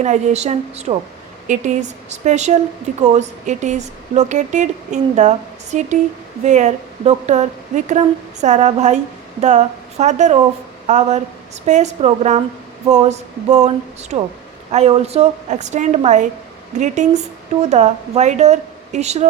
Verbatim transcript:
organization stop. It is special because it is located in the city where Doctor Vikram Sarabhai, the father of our space program, was born. Stop. I also extend my greetings to the wider ISRO